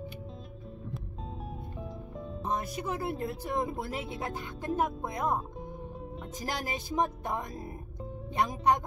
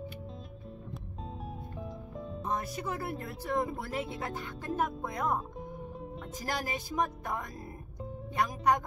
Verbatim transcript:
어, 시골은 요즘 모내기가 다 끝났고요. 어, 지난해 심었던 양파가